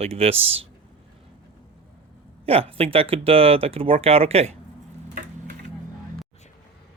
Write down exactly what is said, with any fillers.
like this. Yeah, I think that could uh, that could work out okay.